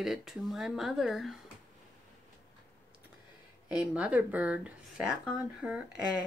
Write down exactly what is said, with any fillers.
It to my mother. A mother bird sat on her egg.